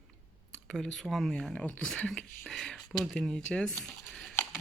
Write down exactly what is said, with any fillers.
Böyle soğanlı yani, otlu derken. Bunu deneyeceğiz.